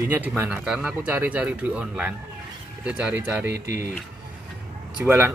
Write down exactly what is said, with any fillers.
Belinya di mana? Karena aku cari-cari di online, itu cari-cari di jualan